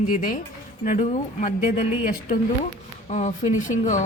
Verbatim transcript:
ಇದೆ ನಡುವು ಮಧ್ಯದಲ್ಲಿ ಎಷ್ಟೊಂದು ಫಿನಿಶಿಂಗ್